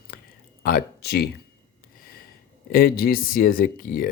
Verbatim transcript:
a ti. E disse Ezequias: